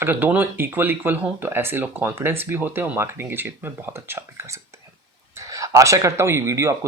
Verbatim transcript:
अगर दोनों equal equal हों तो ऐसे लोग कॉन्फिडेंस भी होते हैं और मार्केटिंग के क्षेत्र में बहुत अच्छा भी कर सकते हैं। आशा करता हूँ ये वीडियो आपको